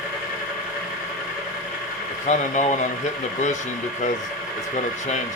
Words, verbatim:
I kind of know when I'm hitting the bushing because it's going to change